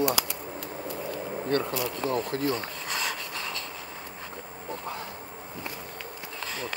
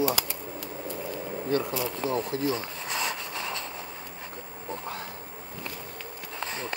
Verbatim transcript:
Вверх она туда уходила. Вот.